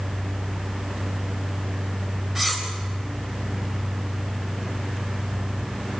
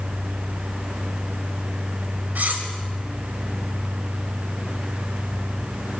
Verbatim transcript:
(no speech)